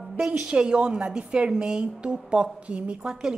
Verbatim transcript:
bem cheiona de fermento, pó químico, aquele